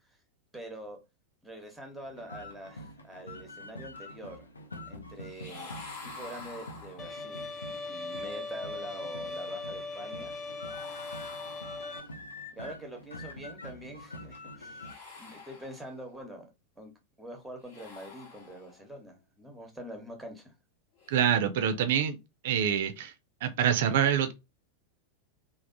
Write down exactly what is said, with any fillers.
Pero regresando a la, a la, al escenario anterior, entre equipo grande de Brasil y media tabla o la baja de España, y ahora que lo pienso bien también, estoy pensando, bueno, voy a jugar contra el Madrid y contra el Barcelona, ¿no? Vamos a estar en la misma cancha. Claro, pero también eh, para cerrar el,